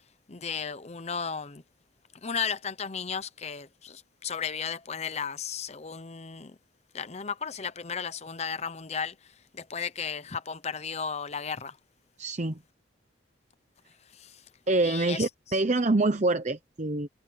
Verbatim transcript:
de uno, uno de los tantos niños que sobrevivió después de la segunda, no me acuerdo si la primera o la segunda guerra mundial, después de que Japón perdió la guerra. Sí. Eh, me, dij- me dijeron que es muy fuerte, que